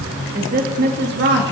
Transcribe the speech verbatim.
Is this Missus Rogers?